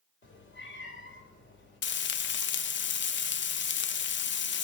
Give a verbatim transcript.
(no speech)